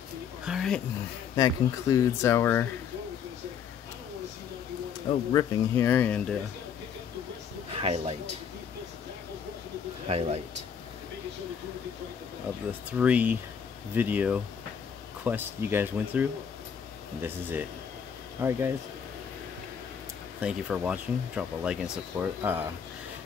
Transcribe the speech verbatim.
Alright, that concludes our oh ripping here and uh, highlight highlight of the three video quests you guys went through. This is it. Alright guys, thank you for watching. Drop a like and support uh,